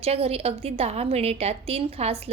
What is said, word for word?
च्या घरी अगदी दहा मिनिटात तीन खास